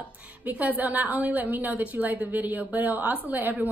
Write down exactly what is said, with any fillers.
because it'll not only let me know that you like the video, but it'll also let everyone